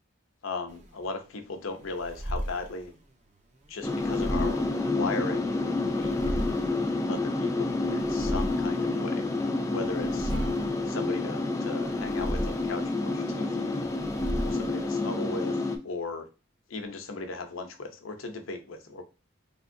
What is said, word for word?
Um, a lot of people don't realize how badly, just because of our wiring, we other people in some kind of way, whether it's somebody to, to hang out with on the couch and watch T V, somebody to smoke with, or even just somebody to have lunch with, or to debate with, or